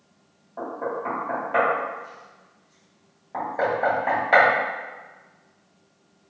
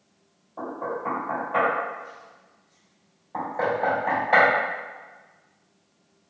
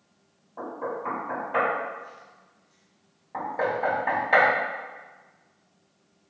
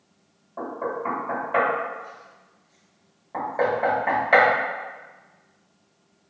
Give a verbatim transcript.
(no speech)